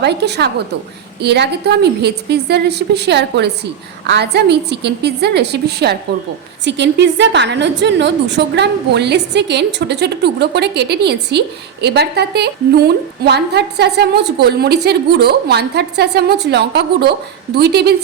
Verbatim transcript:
সবাইকে স্বাগত। এর আগে তো আমি ভেজ পিৎজার রেসিপি শেয়ার করেছি, আজ আমি চিকেন পিৎজার রেসিপি শেয়ার করব। চিকেন পিৎজা বানানোর জন্য দুশো গ্রাম বোনলেস চিকেন ছোট ছোট টুকরো করে কেটে নিয়েছি। এবার তাতে নুন, ওয়ান থার্ড চা চামচ গোলমরিচের গুঁড়ো, ওয়ান থার্ড চা চামচ লঙ্কা গুঁড়ো, দুই টেবিল